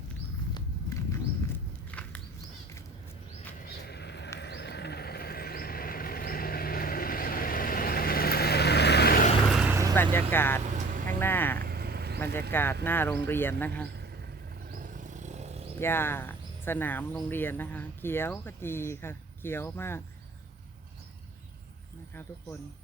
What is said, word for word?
บรรยากาศข้างหน้าบรรยากาศหน้าโรงเรียนนะคะหญ้าสนามโรงเรียนนะคะเขียวขจีค่ะเขียวมากนะคะทุกคน